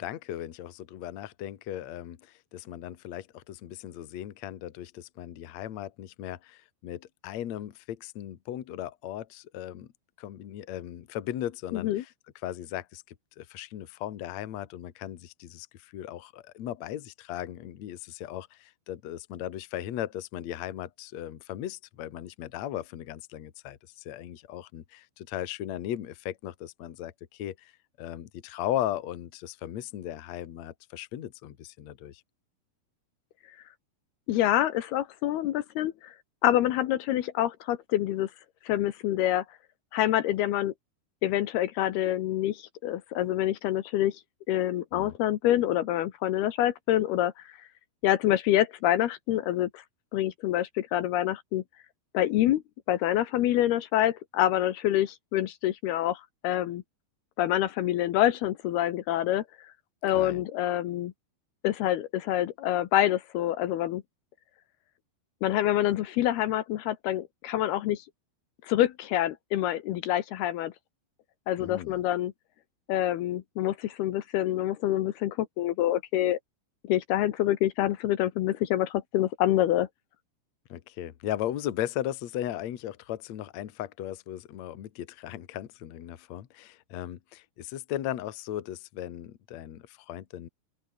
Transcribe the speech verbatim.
Danke, wenn ich auch so drüber nachdenke, ähm, dass man dann vielleicht auch das ein bisschen so sehen kann, dadurch, dass man die Heimat nicht mehr mit einem fixen Punkt oder Ort, ähm, kombini ähm, verbindet, sondern Mhm. quasi sagt, es gibt, äh, verschiedene Formen der Heimat und man kann sich dieses Gefühl auch, äh, immer bei sich tragen. Irgendwie ist es ja auch, da dass man dadurch verhindert, dass man die Heimat, ähm, vermisst, weil man nicht mehr da war für eine ganz lange Zeit. Das ist ja eigentlich auch ein total schöner Nebeneffekt noch, dass man sagt: „Okay, ähm, die Trauer und das Vermissen der Heimat verschwindet so 'n bisschen dadurch. Ja, ist auch so 'n bisschen, aber man hat natürlich auch trotzdem dieses Vermissen der Heimat, in der man eventuell grade nicht ist. Also, wenn ich dann natürlich im Ausland bin oder bei meinem Freund in der Schweiz bin oder ja, zum Beispiel jetzt Weihnachten, also, jetzt bringe ich zum Beispiel grade Weihnachten bei ihm, bei seiner Familie in der Schweiz, aber natürlich wünschte ich mir auch, ähm, bei meiner Familie in Deutschland zu sein grade Geil. und, ähm, ist halt ist halt, äh, beides so. Also, man man hat wenn man dann so viele Heimaten hat, dann kann man auch nicht zurückkehren immer in die gleiche Heimat. Also, dass Mhm. man dann ähm, man muss sich so 'n bisschen man muss dann so 'n bisschen gucken, so: „Okay, gehe ich dahin zurück, gehe ich dahin zurück, dann vermisse ich aber trotzdem das andere.“ Okay. Ja, aber umso besser, dass es dann ja eigentlich auch trotzdem noch ein Faktor ist, wo du es immer mit dir tragen kannst in irgendeiner Form. Ähm, ist es denn dann auch so, dass wenn dein Freund dann